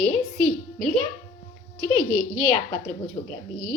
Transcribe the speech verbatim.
ए सी मिल गया। ठीक है, ये ये आपका त्रिभुज हो गया बी